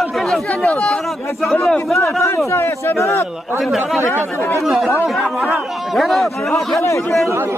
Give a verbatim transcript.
كلهم كلهم كلهم يا شباب